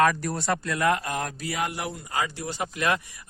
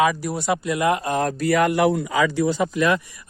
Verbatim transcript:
आठ दिवस आपल्याला बिया लावून आठ दिवस आपल्या